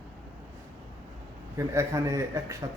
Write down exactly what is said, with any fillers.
এখানে একসাথে